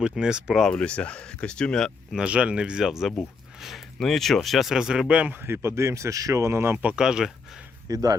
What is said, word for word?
не справлюся. Костюм я, на жаль, не взяв, забув. Ну нічого, зараз розгребемо і подивимося, що воно нам покаже і далі.